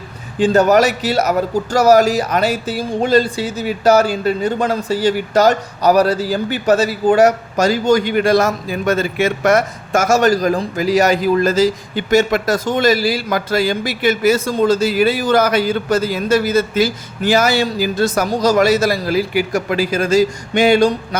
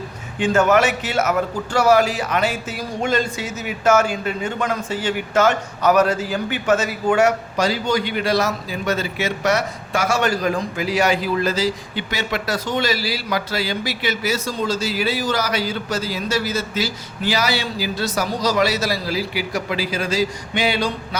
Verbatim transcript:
இந்த வழக்கில் அவர் குற்றவாளி, அனைத்தையும் ஊழல் செய்துவிட்டார் என்று நிரூபணம் செய்யவிட்டால் அவரது எம்பி பதவி கூட பறிபோகிவிடலாம் என்பதற்கேற்ப தகவல்களும் வெளியாகியுள்ளது. இப்பேற்பட்ட சூழலில் மற்ற எம்பிக்கள் பேசும் பொழுது இடையூறாக இருப்பது எந்த விதத்தில் நியாயம் என்று சமூக வலைதளங்களில் கேட்கப்படுகிறது. மேலும்